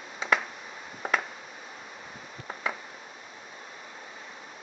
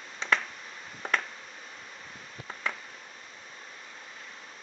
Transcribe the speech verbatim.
(no speech)